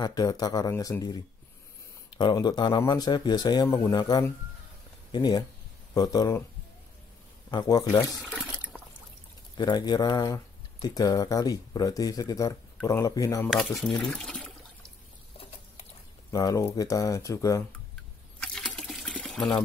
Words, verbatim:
ada takarannya sendiri. Kalau untuk tanaman saya biasanya menggunakan ini ya, botol aqua gelas, kira-kira tiga kali, berarti sekitar kurang lebih enam ratus mililiter. Lalu kita juga menambah